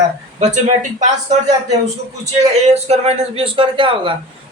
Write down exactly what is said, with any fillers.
बच्चे matric pass कर जाते हैं, उसको पूछिएगा ए स्क्वायर माइनस बी स्क्वायर क्या होगा,